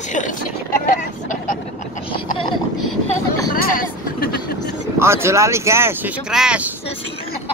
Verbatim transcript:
Ojo lali guys, sus crash.